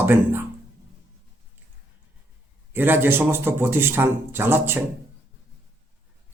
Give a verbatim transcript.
পাবেন না। এরা যে সমস্ত প্রতিষ্ঠান চালাচ্ছেন